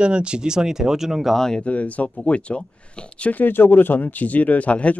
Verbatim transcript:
저는 지지선이 되어주는가에 대해서 보고 있죠. 실질적으로 저는 지지를 잘 해주고